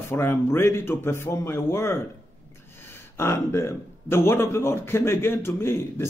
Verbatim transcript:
for I am ready to perform my word. And uh, the word of the Lord came again to me. The